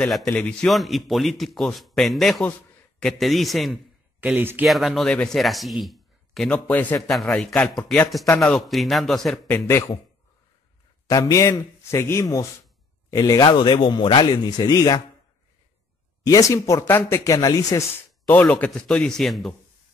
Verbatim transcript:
de la televisión y políticos pendejos que te dicen que la izquierda no debe ser así, que no puede ser tan radical, porque ya te están adoctrinando a ser pendejo. También seguimos el legado de Evo Morales, ni se diga, y es importante que analices todo lo que te estoy diciendo.